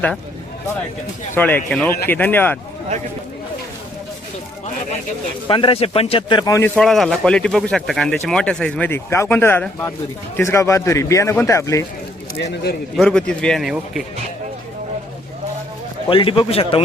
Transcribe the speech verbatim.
सोळा एक्क्याण्णव. ओके धन्यवाद. पंधराशे पंच्याहत्तर पावणी सोळा झाला. क्वालिटी बघू शकता कांद्याची मोठ्या साईज मध्ये. गाव कोणतं दादा? बहादुरी. तिसगाव बहादुरी. बियाणं कोणतं आहे आपले? घरगुतीच बियाणे. ओके क्वालिटी बघू शकता.